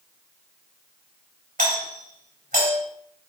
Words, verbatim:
(no speech)